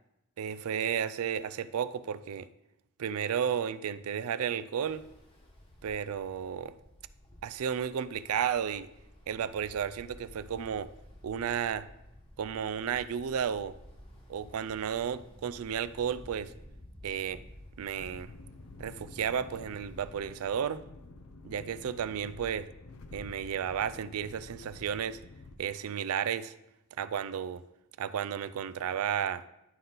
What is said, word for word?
Eh, fue hace, hace poco porque primero intenté dejar el alcohol, pero ha sido muy complicado y el vaporizador siento que fue como una, como una ayuda o, o cuando no consumía alcohol pues eh, me refugiaba pues en el vaporizador, ya que esto también pues eh, me llevaba a sentir esas sensaciones eh, similares a cuando, a cuando me encontraba